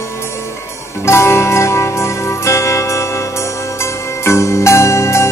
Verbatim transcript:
(no speech)